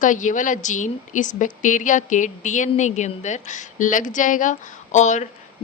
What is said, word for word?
का ये वाला जीन इस बैक्टीरिया के डीएनए के अंदर लग जाएगा और